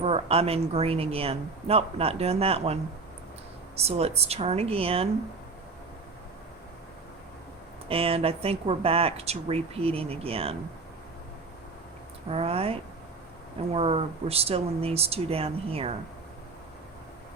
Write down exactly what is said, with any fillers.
I'm in green again. Nope, not doing that one. So let's turn again. And I think we're back to repeating again. All right, and we're we're still in these two down here.